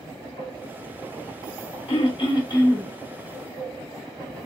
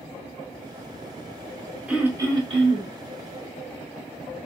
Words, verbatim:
(no speech)